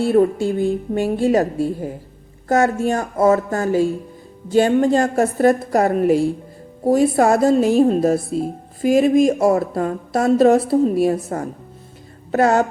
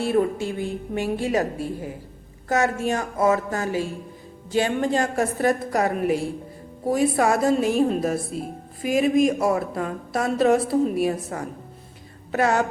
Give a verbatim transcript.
ਦੀ ਰੋਟੀ ਵੀ ਮਹਿੰਗੀ ਲੱਗਦੀ ਹੈ। ਘਰ ਦੀਆਂ ਔਰਤਾਂ ਲਈ ਜਿਮ ਜਾਂ ਕਸਰਤ ਕਰਨ ਲਈ ਕੋਈ ਸਾਧਨ ਨਹੀਂ ਹੁੰਦਾ ਸੀ, ਫਿਰ ਵੀ ਔਰਤਾਂ ਤੰਦਰੁਸਤ ਹੁੰਦੀਆਂ ਸਨ। ਭਰਾ